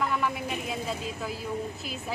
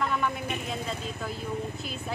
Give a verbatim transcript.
Mga mamimerienda dito yung cheese